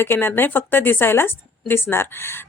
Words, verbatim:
येणार नाही, फक्त दिसायलाच दिसणार.